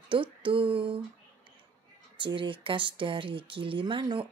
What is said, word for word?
Tutu, ciri khas dari gili manuk.